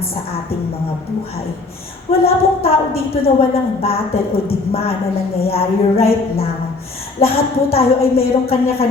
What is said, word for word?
sa ating mga buhay. Wala pong tao dito na walang battle o digmaan na nangyayari right now. Lahat po tayo ay mayroong kanya-kanya